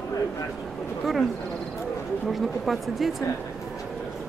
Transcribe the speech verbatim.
в котором можно купаться детям.